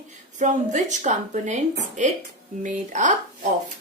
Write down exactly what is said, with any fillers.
from which components it made up of.